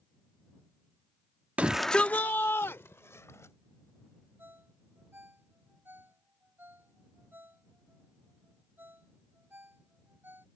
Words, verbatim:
Come on!